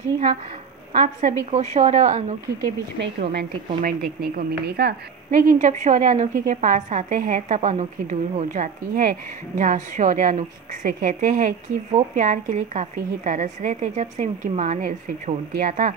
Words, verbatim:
जी हाँ, आप सभी को शौर्य और अनोखी के बीच में एक रोमांटिक मोमेंट देखने को मिलेगा, लेकिन जब शौर्य अनोखी के पास आते हैं तब अनोखी दूर हो जाती है। जहाँ शौर्य अनोखी से कहते हैं कि वो प्यार के लिए काफ़ी ही तरस रहे थे जब से उनकी माँ ने उसे छोड़ दिया था।